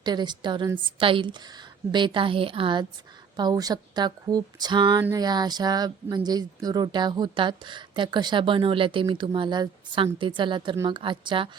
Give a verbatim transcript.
Restaurant style बेत आहे आज. पाहू शकता खूप छान या अशा म्हणजे रोट्या होतात. त्या कशा बनवल्या ते मी तुम्हाला सांगते. चला तर मग आजच्या